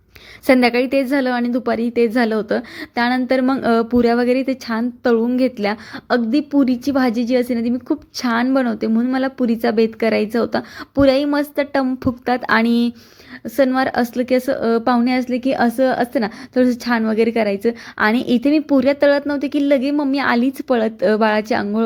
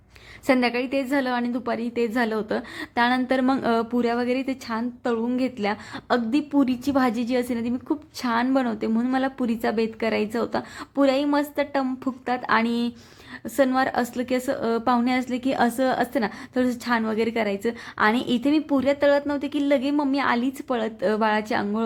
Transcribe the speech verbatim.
संध्याकाळी तेच झालं आणि दुपारी तेच झालं होतं. त्यानंतर मग पुऱ्या वगैरे ते छान तळून घेतल्या. अगदी पुरीची भाजी जी असते ना ती मी खूप छान बनवते, म्हणून मला पुरीचा बेत करायचा होता. पुऱ्याही मस्त टम फुगतात आणि सणवार असलं की असं पाहुणे असले की असं असतं ना थोडंसं छान वगैरे करायचं. आणि इथे मी पुऱ्या तळत नव्हते की लगे मम्मी आलीच पळत बाळाची आंघोळ